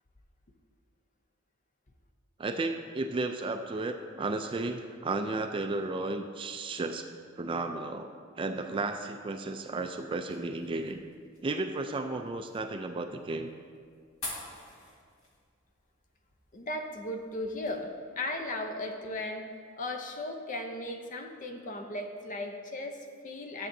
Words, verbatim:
I think it lives up to it. Honestly, Anya Taylor-Joy is just phenomenal, and the class sequences are surprisingly engaging, even for someone who knows nothing about the game. That's good to hear. I love it when a show can make something complex like chess feel